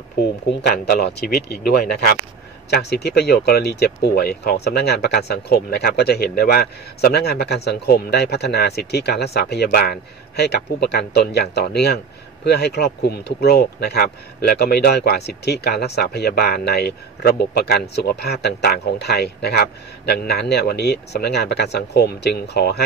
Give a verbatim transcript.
ภูมิคุ้มกันตลอดชีวิตอีกด้วยนะครับจากสิทธิประโยชน์กรณีเจ็บป่วยของสำนักงานประกันสังคมนะครับก็จะเห็นได้ว่าสำนักงานประกันสังคมได้พัฒนาสิทธิการรักษาพยาบาลให้กับผู้ประกันตนอย่างต่อเนื่องเพื่อให้ครอบคลุมทุกโรคนะครับและก็ไม่ด้อยกว่าสิทธิการรักษาพยาบาลในระบบประกันสุขภาพต่างๆของไทยนะครับดังนั้นเนี่ยวันนี้สำนักงานประกันสังคมจึงขอให้